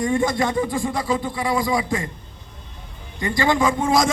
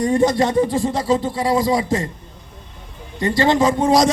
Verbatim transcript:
देवीदास जाधवचं सुद्धा कौतुक करावं असं वाटतंय. त्यांचे पण भरपूर वाद